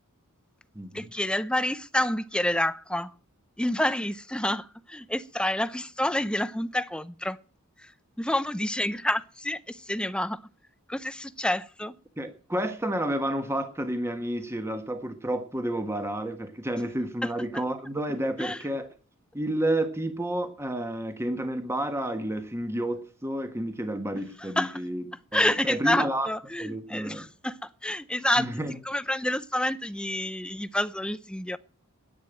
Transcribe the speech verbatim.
e chiede al barista un bicchiere d'acqua. Il barista estrae la pistola e gliela punta contro. L'uomo dice grazie e se ne va. Cos'è successo? Okay. Questa me l'avevano fatta dei miei amici, in realtà purtroppo devo barare, perché, cioè nel senso me la ricordo, ed è perché il tipo eh, che entra nel bar ha il singhiozzo e quindi chiede al barista di... Eh, esatto, esatto. Esatto, siccome prende lo spavento gli, gli passa il singhiozzo.